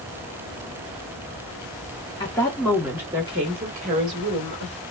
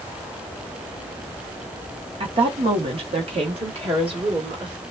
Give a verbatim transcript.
At that moment there came from Kara's room a